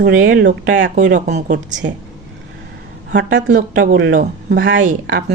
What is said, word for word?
ধরে লোকটা একই রকম করছে। হঠাৎ লোকটা বলল, ভাই আপনার